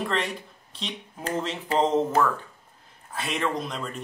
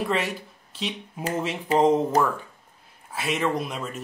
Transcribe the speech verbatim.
Great. Keep moving forward. A hater will never do